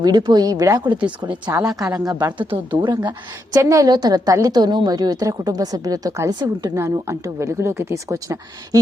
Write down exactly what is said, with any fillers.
విడిపోయి విడాకులు తీసుకుని చాలా కాలంగా భర్తతో దూరంగా చెన్నైలో తన తల్లితోనూ మరియు ఇతర కుటుంబ సభ్యులతో కలిసి ఉంటున్నాను అంటూ వెలుగులోకి తీసుకొచ్చిన ఈ